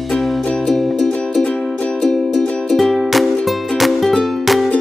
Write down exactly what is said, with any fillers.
(no speech)